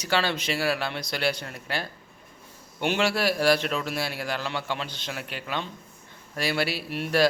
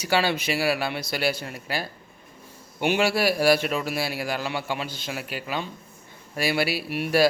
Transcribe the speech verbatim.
பேசிக்கான விஷயங்கள் எல்லாமே சொல்லியாச்சுன்னு நினைக்கிறேன். உங்களுக்கு ஏதாச்சும் டவுட் இருந்தால் நீங்கள் தாராளமாக கமெண்ட் செக்ஷனில் கேட்கலாம். அதே மாதிரி இந்த